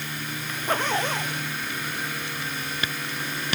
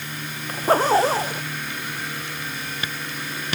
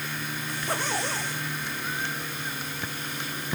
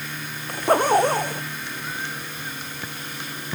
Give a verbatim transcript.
(no speech)